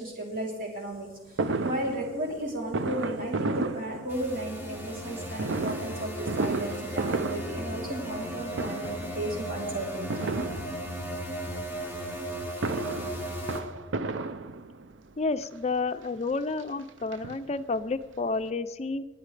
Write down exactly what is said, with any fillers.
to stabilize the economies. While recovery is ongoing, I think the COVID nineteen emphasized the importance of resilience, adaptability, and also monitoring the economy in days of uncertainty. Yes, the role of government and public policy